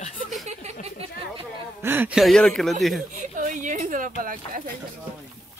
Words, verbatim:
Ya, ya lo que les dije. Oye, eso era para la casa.